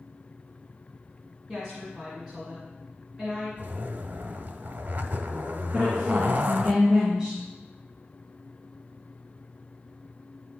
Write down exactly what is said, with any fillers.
Yes, replied Matilda. And I... But it fled and again vanished.